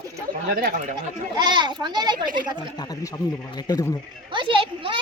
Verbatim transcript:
সঞ্জয়দের একাউন্টে হ্যাঁ সঞ্জয়দাই করেছে এই কাজটা টাকা দিয়ে সব নিয়ে নেব একটা দেব না ওই সেই মানে